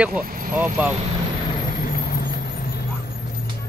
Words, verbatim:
देखो ओ बाबू